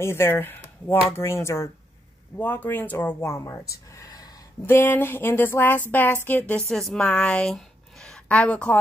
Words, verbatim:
either Walgreens or Walgreens or Walmart. Then in this last basket, this is my, I would call